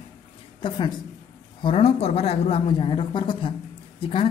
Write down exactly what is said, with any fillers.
तो फ्रेंड्स हरण करबार आगु आम जाने रखबार कथा जे काना